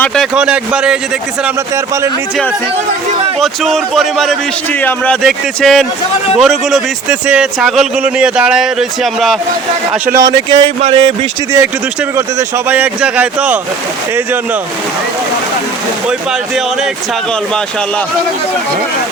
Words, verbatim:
মাঠ এখন একবারে এই যে দেখতেছেন আমরা তেরপালের নিচে আছি, প্রচুর পরিমাণে বৃষ্টি। আমরা দেখতেছেন গরুগুলো ভিজতেছে, ছাগলগুলো নিয়ে দাঁড়ায় রয়েছি আমরা। আসলে অনেকেই মানে বৃষ্টি দিয়ে একটু দুষ্টামি করতেছে, সবাই এক জায়গায় তো এই জন্য। ওই পাশ দিয়ে অনেক ছাগল মাশাআল্লাহ।